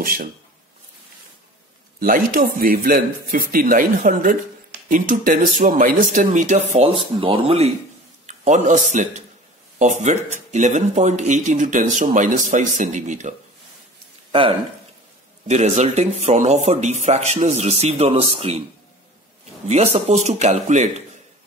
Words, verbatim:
motion. Light of wavelength fifty-nine hundred into ten to the minus ten meter falls normally on a slit of width eleven point eight into ten to the minus five centimeter, and the resulting Fraunhofer diffraction is received on a screen. We are supposed to calculate